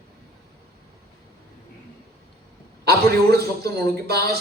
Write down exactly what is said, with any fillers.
आपण एवढंच फक्त म्हणू की बा